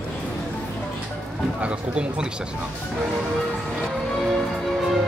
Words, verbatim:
なんかここも混んできたしな。